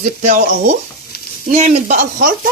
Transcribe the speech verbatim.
بتاعه اهو. نعمل بقى الخلطه